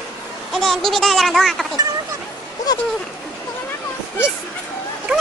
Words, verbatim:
And then, bibili na lang doon ang kapatid. Sige, tingin. Bilis.